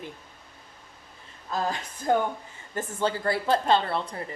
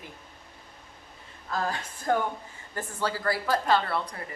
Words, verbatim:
Uh, so this is like a great butt powder alternative.